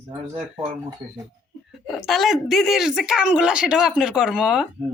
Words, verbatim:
তাহলে দিদির যে কামগুলা সেটাও আপনার কর্ম।